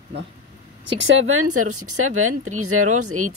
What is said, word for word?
no? six seven zero six seven three zero eight